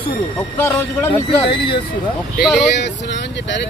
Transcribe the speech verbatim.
ఒక్క రోజు కూడా ఒక్క రోజు